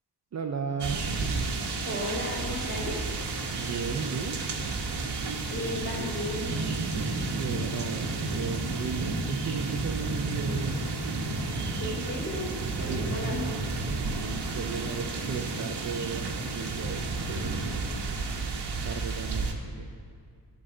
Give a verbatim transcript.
Lola. Hola, bien, bien. Sí, también. Bien, ahora, bien, bien. Es que me escuchas muy bien. Sí, sí, sí. Quería expresarte un poquito de tarde también.